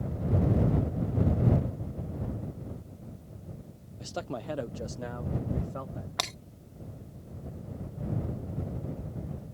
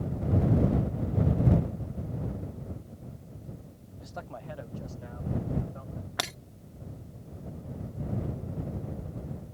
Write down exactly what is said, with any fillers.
I stuck my head out just now. I felt that.